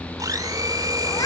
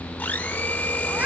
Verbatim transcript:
(no speech)